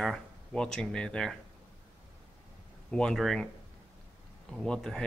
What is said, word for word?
are watching me there, wondering what the heck